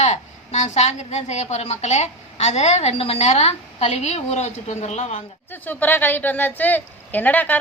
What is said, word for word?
நான் சாங்கிட்டு தான் செய்ய போகிறேன் மக்களே. அதை ரெண்டு மணி நேரம் கழுவி ஊற வச்சுட்டு வந்துடலாம் வாங்க. சூப்பராக கழுவிட்டு வந்தாச்சு. என்னடா